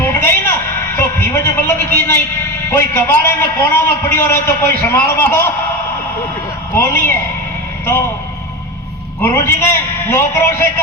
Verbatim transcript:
टूट गई ना तो फीवज बल्लभ की नहीं, कोई कबाड़े में कोना में पड़ियो रहे तो कोई संभाल वालो कौन ही है। तो गुरुजी ने नौकरों से